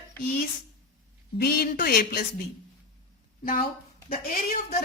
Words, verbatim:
is b into a plus b. Now the area of the